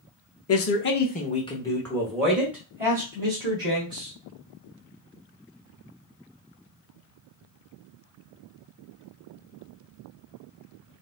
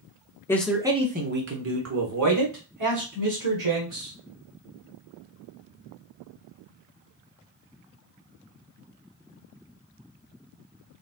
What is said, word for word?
Is there anything we can do to avoid it? Asked Mister Jenks.